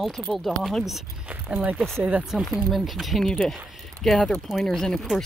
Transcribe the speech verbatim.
multiple dogs, and like I say, that's something I'm going to continue to gather pointers, and of course